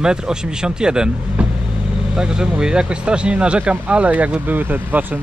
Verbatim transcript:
metr osiemdziesiąt jeden. Także mówię, jakoś strasznie nie narzekam, ale jakby były te dwa